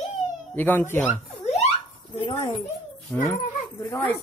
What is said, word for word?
ये कौन सी है? दुर्गा है। हम्म दुर्गा है।